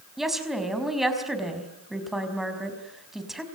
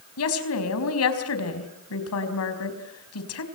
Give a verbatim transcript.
"Yesterday, only yesterday," replied Margaret. "Detective